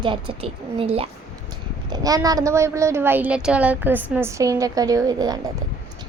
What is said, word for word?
വിചാരിച്ചിട്ടിരുന്നില്ല. ഞാൻ നടന്നു പോയപ്പോൾ ഒരു വൈലറ്റ് കളർ ക്രിസ്മസ് ട്രീൻ്റെ ഒക്കെ ഒരു ഇത് കണ്ടത്.